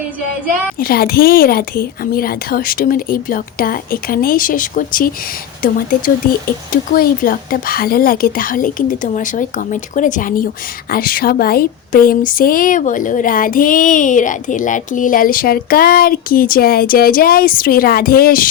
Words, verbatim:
রাধে রাধে। আমি রাধা অষ্টমীর এই ব্লগটা এখানেই শেষ করছি। তোমাদের যদি একটুকু এই ব্লগটা ভালো লাগে তাহলে কিন্তু তোমরা সবাই কমেন্ট করে জানিও, আর সবাই প্রেম সে বলো রাধে রাধে। লাডলি লাল সরকার কি জয় জয় জয় শ্রী রাধেশ।